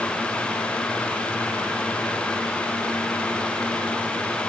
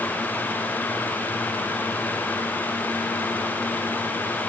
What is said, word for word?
(no speech)